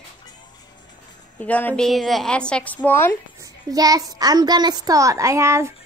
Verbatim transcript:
You're gonna be the S X one? Yes, I'm gonna start. I have